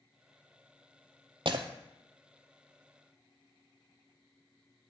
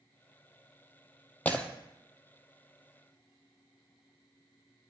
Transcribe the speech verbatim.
(no speech)